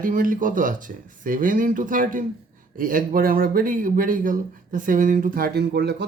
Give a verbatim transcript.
ultimately কত আছে seven into thirteen, এই একবারে আমরা বেরিয়ে বেরিয়ে গেল, তো সেভেন ইন্টু থার্টিন করলে কত